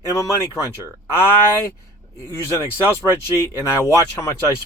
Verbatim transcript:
am a money cruncher. I use an Excel spreadsheet and I watch how much I